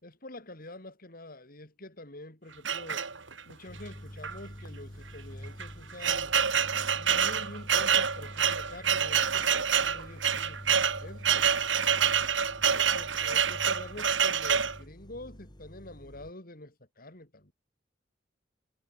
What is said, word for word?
Es por la calidad más que nada, y es que también, por ejemplo, muchas veces escuchamos que los estadounidenses usan mil, mil cosas para hacer la carne, los gringos están enamorados de nuestra carne también.